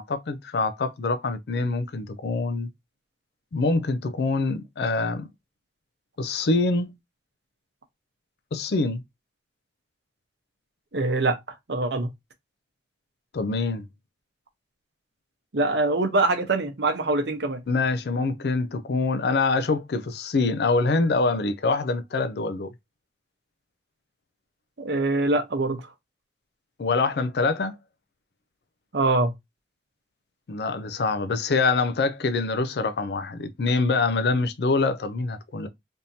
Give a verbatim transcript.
أعتقد فأعتقد رقم اتنين ممكن تكون ممكن تكون آه الصين الصين إيه لا غلط. طب مين؟ لا قول بقى حاجة تانية، معاك محاولتين كمان. ماشي، ممكن تكون، أنا أشك في الصين أو الهند أو أمريكا، واحدة من الثلاث دول دول. إيه لا برضه. ولا واحدة من الثلاثة؟ اه لا دي صعبة، بس هي أنا متأكد إن روسيا رقم واحد. اتنين بقى مادام مش دولة، طب مين هتكون؟ لا